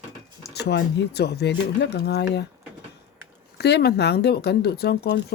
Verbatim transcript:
chuan hi chaw ve deuh hlek anga ia tlema hnang deuh kan duh chuan corn flour